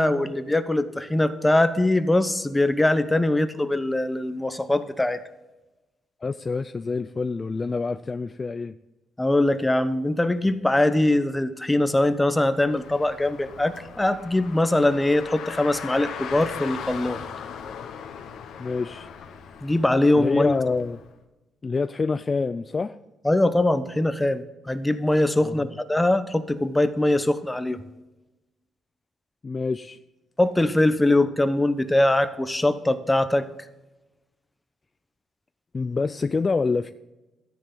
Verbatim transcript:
واللي بياكل الطحينة بتاعتي بص بيرجع لي تاني ويطلب ال- المواصفات بتاعتها. بس يا باشا زي الفل، واللي انا بقى بتعمل فيها ايه؟ اقول لك يا عم، انت بتجيب عادي الطحينة، سواء انت مثلا هتعمل طبق جنب الاكل، هتجيب مثلا ايه، تحط خمس معالق كبار في الخلاط، ماشي. تجيب اللي عليهم هي ميه. اللي هي طحينة خام صح؟ ايوه طبعا طحينة خام، هتجيب ميه سخنة، اه بعدها تحط كوباية ميه سخنة عليهم، ماشي. تحط الفلفل والكمون بتاعك والشطة بتاعتك. بس كده ولا في